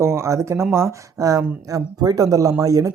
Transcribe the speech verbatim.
அதுக்கு என்னம்மா போயிட்டு வந்துடலாமா, எனக்கு